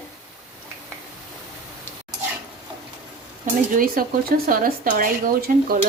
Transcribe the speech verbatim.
તમે જોઈ શકો છો સરસ તળાઈ ગયું છે ને કલર